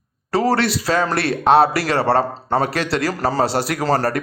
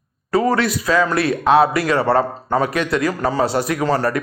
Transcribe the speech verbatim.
Tourist family அப்படிங்கிற படம் நமக்கே தெரியும். நம்ம சசிகுமார் நடி